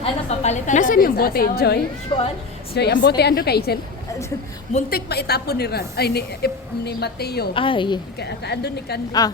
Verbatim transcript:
Ano, papalitan natin yung bote, Joy? Joy, ang bote ando kay Isel? Muntik pa itapon ni Rad. Ay, ni, ni Mateo. Ay. Ka, ka, ando ni Candy. Ah.